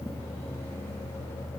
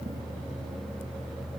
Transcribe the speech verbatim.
(no speech)